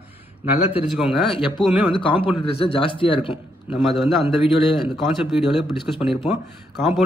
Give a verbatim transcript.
நல்லா தெரிஞ்சுக்கோங்க. எப்பவுமே வந்து காம்பவுண்ட் இன்ட்ரெஸ்ட் ஜாஸ்தியாக இருக்கும். நம்ம அதை வந்து அந்த வீடியோலேயே இந்த கான்செப்ட் வீடியோலேயே இப்போ டிஸ்கஸ் பண்ணியிருப்போம். காம்பவுண்ட்